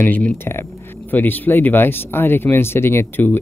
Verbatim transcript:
Management tab. For display device, I recommend setting it to